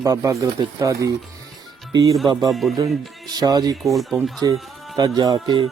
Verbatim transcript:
ਬਾਬਾ ਗੁਰਦਿੱਤਾ ਜੀ ਪੀਰ ਬਾਬਾ ਬੁੱਢਨ ਸ਼ਾਹ ਜੀ ਕੋਲ ਪਹੁੰਚੇ ਤਾਂ ਜਾ ਕੇ